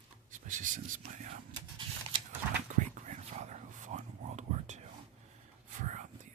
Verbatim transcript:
especially since my um, it was my great grandfather who fought in World War Two for um, the